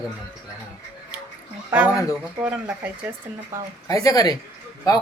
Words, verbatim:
पाव पोरांना खायचे असतील ना पाव खायचं का रे?